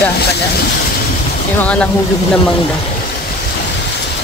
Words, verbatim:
Pala. May mga nahulog na mangga.